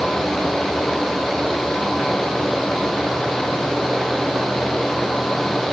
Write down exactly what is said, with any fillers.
(no speech)